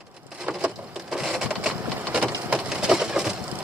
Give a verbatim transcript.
(no speech)